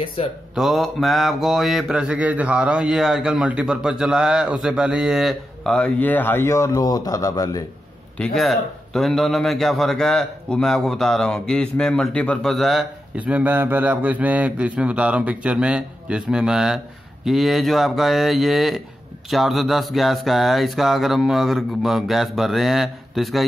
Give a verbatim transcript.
Yes sir. तो मैं आपको ये प्रेशर गेज दिखा रहा हूँ। ये आजकल मल्टीपर्पज चला है, उससे पहले ये ये हाई और लो होता था पहले, ठीक है। तो इन दोनों में क्या फर्क है वो मैं आपको बता रहा हूँ कि इसमें मल्टीपर्पज है। इसमें मैं पहले आपको इसमें इसमें बता रहा हूँ पिक्चर में, जिसमें मैं कि ये जो आपका है ये चार सौ दस गैस का है। इसका अगर हम अगर गैस भर रहे हैं तो इसका